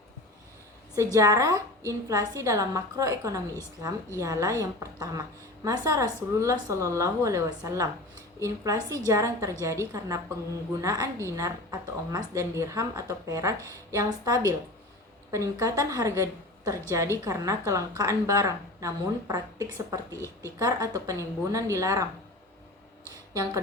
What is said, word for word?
Sejarah inflasi dalam makroekonomi Islam ialah yang pertama, masa Rasulullah shallallahu alaihi wasallam. Inflasi jarang terjadi karena penggunaan dinar atau emas dan dirham atau perak yang stabil. Peningkatan harga terjadi karena kelangkaan barang, namun praktik seperti ihtikar atau penimbunan dilarang. Yang kedua,